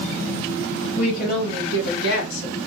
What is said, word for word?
We can only give a guess at